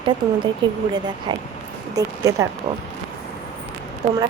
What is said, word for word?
এটা তোমাদেরকে ঘুরে দেখায়, দেখতে থাকো তোমরা।